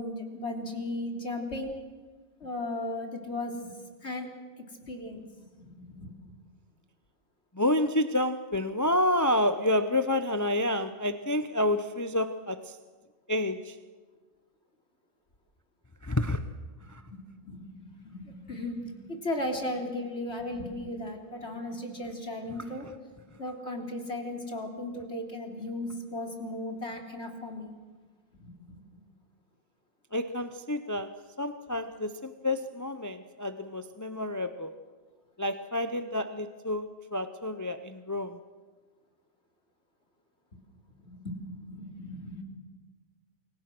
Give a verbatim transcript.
bungee jumping. Uh, that was an experience. Bungee jumping. Wow, you are braver than I am. I think I would freeze up at the edge. It's a rush. I will give you. I will give you that. But honestly, just driving through the countryside and stopping to take in the views was more than enough for me. I can see that sometimes the simplest moments are the most memorable, like finding that little trattoria in Rome.